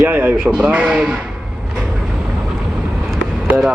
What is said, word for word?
Jaja już obrałem. Teraz